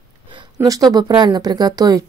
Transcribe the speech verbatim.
Но чтобы правильно приготовить